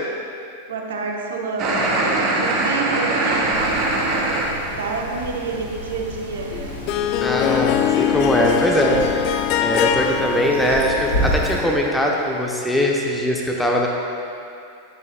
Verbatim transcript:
Boa tarde, Solano. Ah, sei como é. Pois é. É, eu tô aqui também, né? Acho que eu até tinha comentado com você esses dias que eu tava na